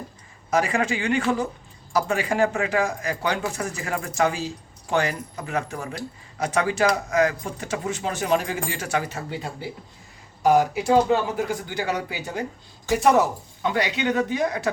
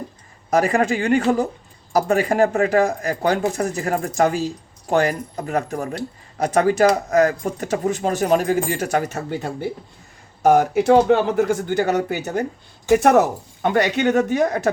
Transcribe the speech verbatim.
আর এখানে একটা ইউনিক হলো আপনার এখানে আপনার একটা কয়েন বক্স আছে যেখানে আপনি চাবি কয়েন আপনি রাখতে পারবেন। আর চাবিটা প্রত্যেকটা পুরুষ মানুষের মানি ব্যাগে দুইটা চাবি থাকবেই থাকবে। আর এটাও আপনারা আমাদের কাছে দুইটা কালার পেয়ে যাবেন। এছাড়াও আমরা একই লেদার দিয়ে একটা